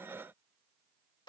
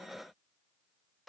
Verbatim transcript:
(no speech)